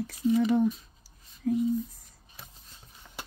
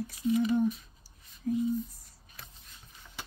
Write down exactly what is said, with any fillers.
Like some little things.